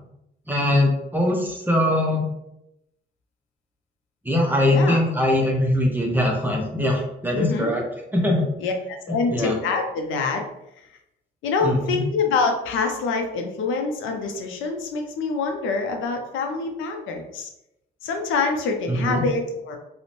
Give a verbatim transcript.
And also, yeah, I Yeah. think I agree with you that one. Yeah, that is Mm-hmm. correct. Yes. And to Yeah. add to that, you know, Mm-hmm. thinking about past life influence on decisions makes me wonder about family patterns. Sometimes certain Mm-hmm. habits or